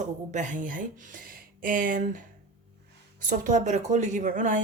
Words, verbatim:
ugu baahan yahay een sababtoo ah broccoli-ga cunaya